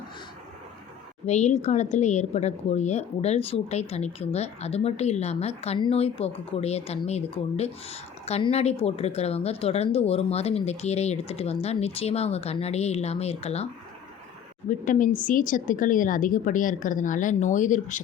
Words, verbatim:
வெயில் காலத்தில் ஏற்படக்கூடிய உடல் சூட்டை தணிக்குங்க. அது மட்டும் இல்லாமல் கண் நோய் போக்கக்கூடிய தன்மை இதுக்கு உண்டு. கண்ணாடி போட்டிருக்கிறவங்க தொடர்ந்து ஒரு மாதம் இந்த கீரையை எடுத்துகிட்டு வந்தால் நிச்சயமாக அவங்க கண்ணாடியே இல்லாமல் இருக்கலாம். விட்டமின் சி சத்துக்கள் இதில் அதிகப்படியாக இருக்கிறதுனால நோய் எதிர்ப்பு